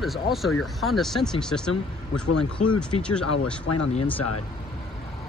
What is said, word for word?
is also your Honda sensing system, which will include features I will explain on the inside.